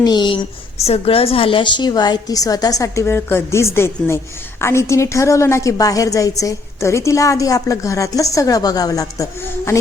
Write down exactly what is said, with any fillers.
निंग सगळं झाल्याशिवाय ती स्वतःसाठी वेळ कधीच देत नाही. आणि तिने ठरवलं ना की बाहेर जायचंय तरी तिला आधी आपलं घरातलंच सगळं बघावं लागतं. आणि